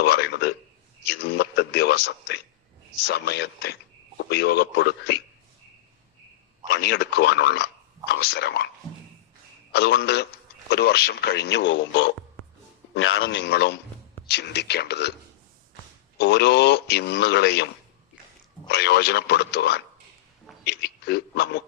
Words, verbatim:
പറയുന്നത് ഇന്നത്തെ ദിവസത്തെ സമയത്തെ ഉപയോഗപ്പെടുത്തി പണിയെടുക്കുവാനുള്ള അവസരമാണ്. അതുകൊണ്ട് ഒരു വർഷം കഴിഞ്ഞു പോകുമ്പോ ഞാനും നിങ്ങളും ചിന്തിക്കേണ്ടത് ഓരോ ഇന്നുകളെയും പ്രയോജനപ്പെടുത്തുവാൻ എനിക്ക് നമുക്ക്